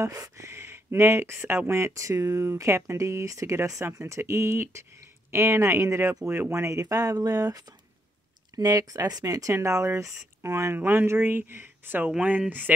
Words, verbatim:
Next, I went to Captain D's to get us something to eat, and I ended up with one eighty-five left. Next, I spent ten dollars on laundry, so one